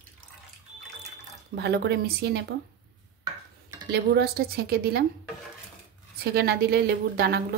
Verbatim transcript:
ভালো করে মিশিয়ে নেব। লেবুর রসটা ছেঁকে দিলাম, ছেঁকে না দিলে লেবুর দানাগুলো